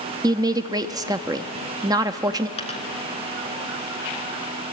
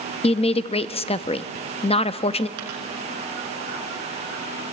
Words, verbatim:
You'd made a great discovery, not a fortunate...